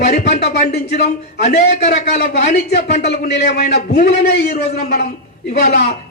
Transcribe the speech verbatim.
వరి పంట పండించడం, అనేక రకాల వాణిజ్య పంటలకు నిలయమైన భూములనే ఈ రోజున మనం ఇవాళ